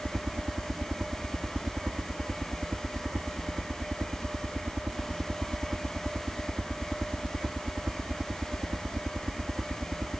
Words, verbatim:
(no speech)